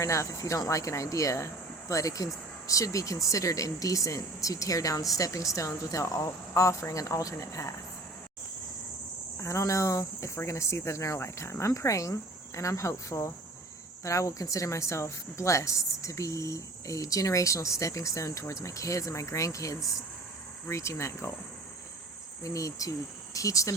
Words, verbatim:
enough if you don't like an idea, but it can should be considered indecent to tear down stepping stones without all, offering an alternate path. I don't know if we're going to see that in our lifetime. I'm praying and I'm hopeful, but I will consider myself blessed to be a generational stepping stone towards my kids and my grandkids reaching that goal. We need to teach them